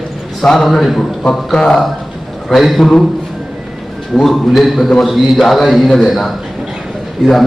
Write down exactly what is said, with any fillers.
sir అన్నాడు ఇప్పుడు పక్క రైతులు ఊరు విలేజ్ పెద్ద మనిషి ఈ జాగా ఈయనదేనా ఇది